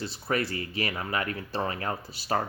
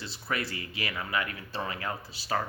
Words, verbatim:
This is crazy. Again, I'm not even throwing out the start